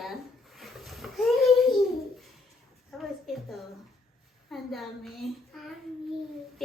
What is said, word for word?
Tapos ito. Ang dami.